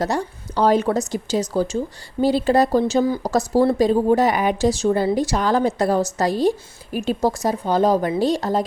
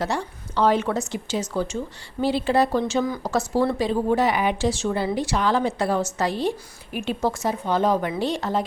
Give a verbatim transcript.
కదా, ఆయిల్ కూడా స్కిప్ చేసుకోవచ్చు. మీరు ఇక్కడ కొంచెం ఒక స్పూన్ పెరుగు కూడా యాడ్ చేసి చూడండి, చాలా మెత్తగా వస్తాయి. ఈ టిప్ ఒకసారి ఫాలో అవ్వండి. అలాగే